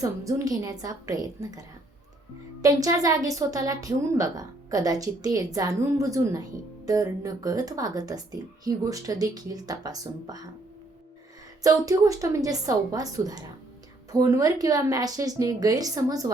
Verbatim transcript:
समजून घेण्याचा प्रयत्न करा. त्यांच्या जागी स्वतःला ठेवून बघा. कदाचित ते जाणून बुजून नाही तर नकळत वागत असतील. ही गोष्ट देखील तपासून पहा. चौथी गोष्ट म्हणजे संवाद सुधारा. फोनवर किंवा मॅसेजने गैरसमज